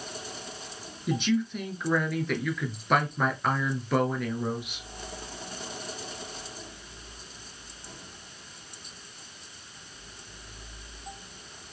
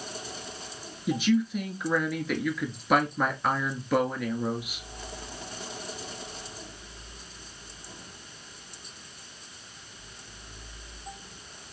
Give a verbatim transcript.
Did you think, Granny, that you could bite my iron bow and arrows?